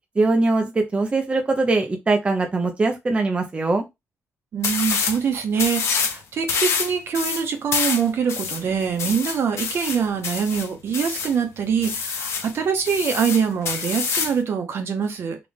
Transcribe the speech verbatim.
必要に応じて調整することで一体感が保ちやすくなりますよ。うーん、そうですね。定期的に共有の時間を設けることで、みんなが意見や悩みを言いやすくなったり、新しいアイデアも出やすくなると感じます。